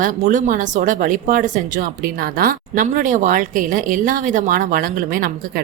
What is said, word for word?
முழு மனசோட வழிபாடு செஞ்சோம் அப்படின்னா தான் நம்மளுடைய வாழ்க்கையில எல்லா விதமான வளங்களுமே நமக்கு கிடைக்கும்.